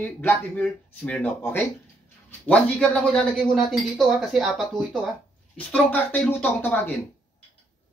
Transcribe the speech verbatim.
Vladimir Smirnoff. Okay? One jigger lang ho ilalagay ho natin dito ha, kasi apat ho ito ha. Strong cocktail ho ito kung tawagin.